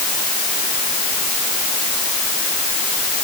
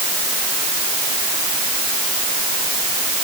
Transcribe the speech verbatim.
(no speech)